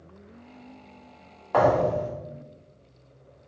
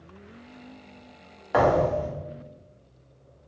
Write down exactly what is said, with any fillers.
(no speech)